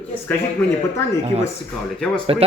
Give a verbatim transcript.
Скажіть мені питання, які вас цікавлять. Я вас